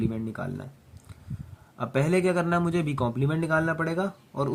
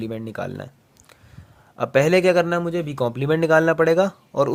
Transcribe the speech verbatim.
Complement निकालना है। अब पहले क्या करना है, मुझे बी कॉम्प्लीमेंट निकालना पड़ेगा और